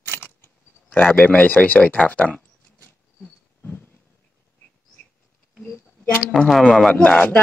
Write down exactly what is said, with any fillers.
Grabe may soy-soy taftang. Ah, mamadal.